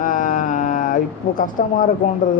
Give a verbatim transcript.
இப்போ கஸ்டமராக கொண்டது